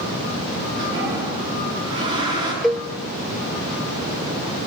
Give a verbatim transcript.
(no speech)